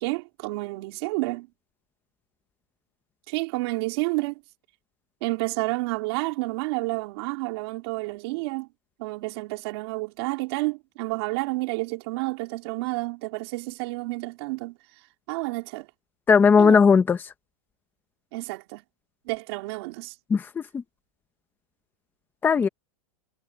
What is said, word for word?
¿Qué? Como en diciembre. Sí, como en diciembre. Empezaron a hablar normal, hablaban más, hablaban todos los días, como que se empezaron a gustar y tal. Ambos hablaron, mira, yo estoy traumado, tú estás traumada, ¿te parece si salimos mientras tanto? Ah, bueno, chévere. Y Traumémonos ya, juntos. exacto. Destraumémonos. Está bien.